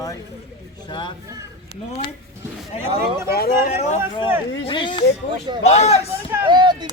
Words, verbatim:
সাত নয় এগারো বারো তেরো চৌদ্দ পনেরো ষোলো